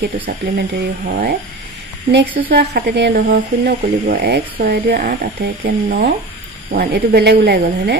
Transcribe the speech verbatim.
কেটো supplementary হয় next সোয়া সাত তিন দহৰ শূন্য কলিব এক ছয় দুই আঠ আঠ এক ন এক এটো বেলেগ উলাই গল হয়নে